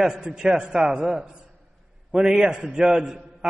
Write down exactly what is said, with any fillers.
has to chastise us, when He has to judge